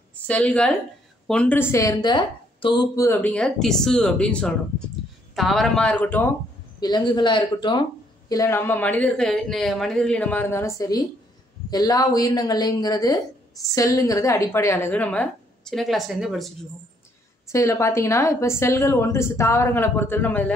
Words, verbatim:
செல்கள் ஒன்று சேர்ந்த தொகுப்பு அப்படிங்கிறத திசு அப்படின்னு சொல்கிறோம். தாவரமாக இருக்கட்டும், விலங்குகளாக இருக்கட்டும், இல்லை நம்ம மனிதர்கள் மனிதர்கள் இனமாக இருந்தாலும் சரி, எல்லா உயிரினங்கள்லைங்கிறது செல்லுங்கிறது அடிப்படை அலகு. நம்ம சின்ன கிளாஸ்லேருந்து படிச்சுட்டு இருக்கோம். ஸோ இதில் பார்த்தீங்கன்னா இப்போ செல்கள் ஒன்று தாவரங்களை பொறுத்தவரை நம்ம இதில்